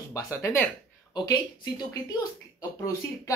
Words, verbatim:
vas a tener, ¿ok? Si tu objetivo es producir